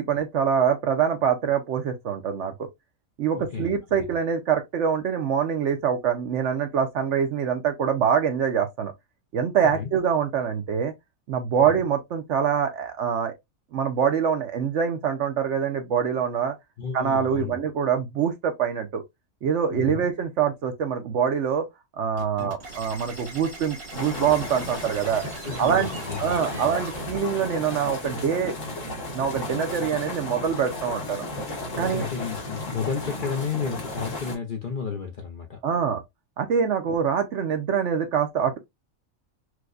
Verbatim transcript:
అనేది చాలా ప్రధాన పాత్ర పోషిస్తూ ఉంటది నాకు. ఈ ఒక ఓకే. స్లీప్ సైకిల్ అనేది కరెక్ట్‌గా ఉంటే నేను మార్నింగ్ లేసి ఒక నేనన్నట్లు ఆ సన్‌రైజ్‌ని ఇదంతా కూడా బాగా ఎంజాయ్ జేస్తాను. ఎంత ఓకే. యాక్టివ్‌గా ఉంటానంటే నా బాడీ మొత్తం చాలా ఆహ్, మన బాడీలో ఉన్న ఎంజైమ్స్ అంటుంటారు గదండీ! బాడీలో ఉన్న హ్మ్. హ్మ్. కణాలు హ్మ్. ఇవన్నీ కూడా బూస్టప్ అయినట్టు. ఏదో హ్మ్. ఎలివేషన్ షాట్స్ వస్తే మనకు బాడీలో ఆహ్, ఆహ్, మనకు గూస్ పింప్స్, గూస్ బాంబ్స్ అంటుంటారు గదా! అలాంటి ఆ! అలాంటి ఫీలింగ్‌లో నేను నా ఒక డే నా ఒక దినచర్య అనేది నేను మొదలు పెడతా ఉంటాను. కానీ అంటే మొదలుపెట్టడమే మీరు పాజిటివ్ ఎనర్జీతోని మొదలుపెడతారనమాట. ఆ! అదే నాకు రాత్రి నిద్ర అనేది కాస్త అటు